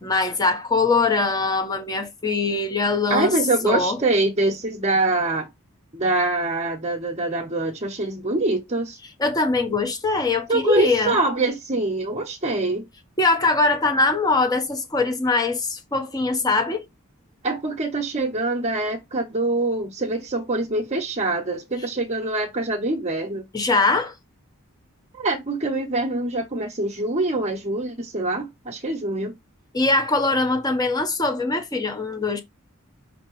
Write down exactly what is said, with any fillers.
Mas a Colorama, minha filha, Ai, mas eu lançou. gostei desses da, da, da, da, da, da Blush, eu achei eles bonitos. Eu também gostei, eu São cores queria. sóbrias, assim, eu gostei. Pior que agora tá na moda essas cores mais fofinhas, sabe? É porque tá chegando a época do. Você vê que são cores bem fechadas, porque tá chegando a época já do inverno. Já? É, porque o inverno já começa em junho ou é julho, sei lá. Acho que é junho. E a Colorama também lançou, viu, minha filha? Um, dois.